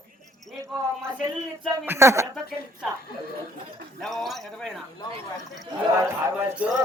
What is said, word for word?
నీకు మా చెల్లి ఇచ్చా మీ చెల్లి ఇచ్చా